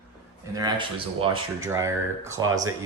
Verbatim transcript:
And there actually is a washer dryer closet